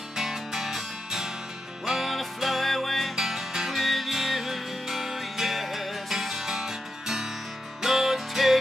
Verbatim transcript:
Wanna fly away with you, yes. Lord, take